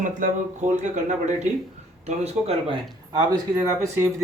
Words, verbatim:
मतलब खोल के करना पड़े ठीक, तो हम इसको कर पाएँ। आप इसकी जगह पे सेव